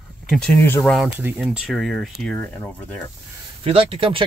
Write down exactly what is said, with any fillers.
continues around to the interior here and over there. If you'd like to come check